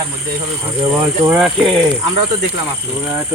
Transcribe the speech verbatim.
মধ্যে এইভাবে আমরাও তো দেখলাম আপনি